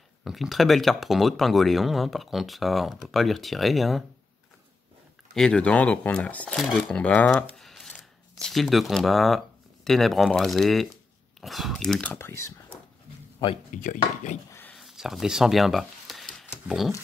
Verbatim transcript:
Donc une très belle carte promo de Pingoléon, hein. Par contre ça on peut pas lui retirer, hein. Et dedans donc on a style de combat, style de combat, ténèbres embrasées et ultra prisme. Aïe, aïe, aïe, aïe. Ça redescend bien bas. Bon.